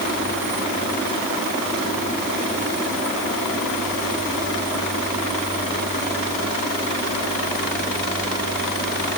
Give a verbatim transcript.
(no speech)